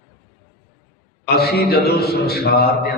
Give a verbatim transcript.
ਅਸੀਂ ਜਦੋਂ ਸੰਸਾਰ ਦੇ